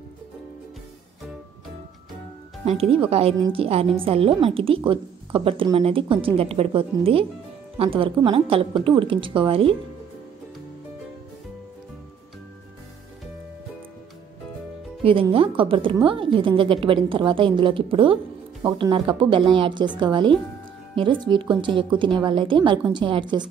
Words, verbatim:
మనకి ఇది ఒక ఐదు నుంచి ఆరు నిమిషాల్లో మనకి ఇది కొబ్బరి తురుము అనేది కొంచెం గట్టిపడిపోతుంది. అంతవరకు మనం కలుపుకుంటూ ఉడికించుకోవాలి. ఈ విధంగా కొబ్బరి తురుము ఈ విధంగా గట్టిపడిన తర్వాత ఇందులోకి ఇప్పుడు ఒకటిన్నర కప్పు బెల్లం యాడ్ చేసుకోవాలి. మీరు స్వీట్ కొంచెం ఎక్కువ తినే వాళ్ళైతే మరి కొంచెం యాడ్ చేసుకోవాలి.